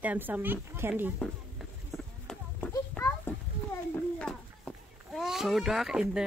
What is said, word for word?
them some candy. So dark in there.